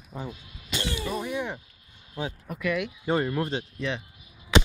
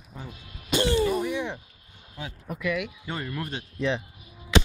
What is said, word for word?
Wow. Go here. What? Okay. Yo, you moved it. Yeah.